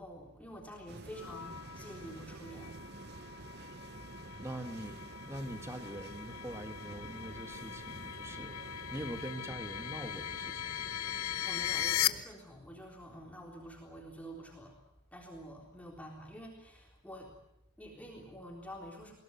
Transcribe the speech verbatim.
哦，因为我家里人非常介意我抽烟。那你，那你家里人后来有没有因为这个事情，就是你有没有跟家里人闹过这个事情？我没有，我就是顺从，我就是说，嗯，那我就不抽，我以后绝对不抽了。但是我没有办法，因为我，因为我你知道美术